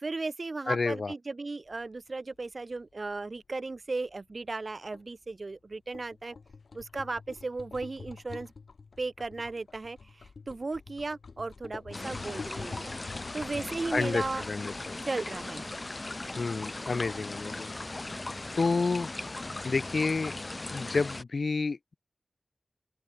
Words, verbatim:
फिर वैसे ही वहाँ अरे पर वाह! भी जब भी अ, दूसरा जो पैसा जो अ, रिकरिंग से एफडी डाला, एफडी से जो रिटर्न आता है, उसका वापस से वो वही इंश्योरेंस पे करना रहता है, तो वो किया और थोड़ा पैसा गोल्ड में लगा। तो वैसे ही मेरा अंडरस्टूड, अंडरस्टूड। चल रहा है। हुँ, अमेज़िंग, अमेज़िंग। तो देखिए, जब भी